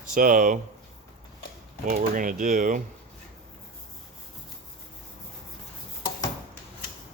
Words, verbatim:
So what we're gonna do